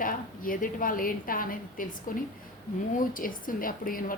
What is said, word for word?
ఎదుటి వాళ్ళు ఏంటా అనేది తెలుసుకొని మూవ్ చేస్తుంది అప్పుడు యూనివర్స్